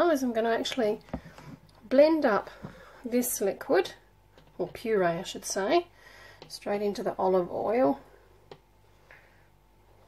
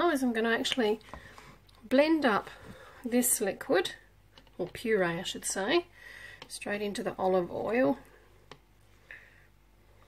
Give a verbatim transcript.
is I'm going to actually blend up this liquid, or puree I should say, straight into the olive oil.